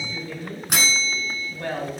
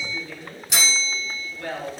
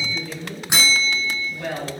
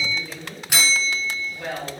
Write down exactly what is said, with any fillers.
Well.